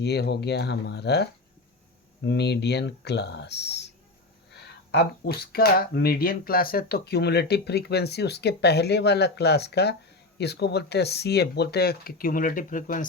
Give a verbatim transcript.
ये हो गया हमारा मीडियन क्लास। अब उसका मीडियन क्लास है तो क्यूमुलेटिव फ्रीक्वेंसी उसके पहले वाला क्लास का, इसको बोलते हैं सी एफ, बोलते हैं क्यूमुलेटिव फ्रीक्वेंसी